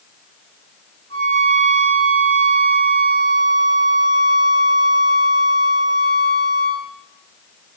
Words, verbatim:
(no speech)